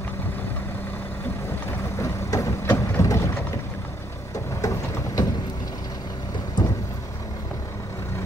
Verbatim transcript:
(no speech)